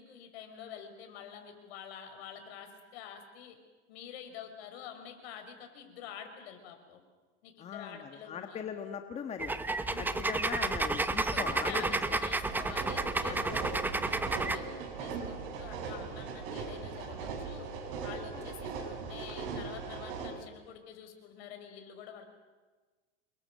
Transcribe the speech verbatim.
ఈ టైంలో వెళ్తే మళ్ళీ మీకు వాళ్ళ వాళ్ళకి రాసిస్తే ఆస్తి మీరే ఇదవుతారు. అమ్మాయికి అది కాక ఇద్దరు ఆడపిల్లలు పాపం. నీకు ఆ! ఇద్దరు మరి ఆడపిల్లలు ఉన్నారు. ఆడపిల్లలున్నప్పుడు మరి ఖచ్చితంగా మరి చూసుకోవాలి. ఆలోచించి చేసుకోవాలి. చేసుకో చేసుకోకూడదు అన్నా అన్నాను. నాకేదైనా జరగొచ్చు. వాళ్ళొచ్చేసి ఉంటే తర్వాత తర్వాత నన్ను చిన్న కొడుకే చూసుకుంటున్నారని ఈ ఇల్లు కూడా వాళ్ళ